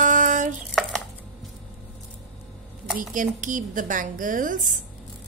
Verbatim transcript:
We can keep the bangles